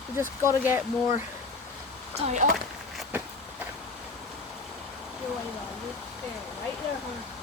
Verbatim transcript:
We just gotta get more tight up. Right there, Hunter.